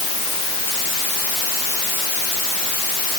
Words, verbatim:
(no speech)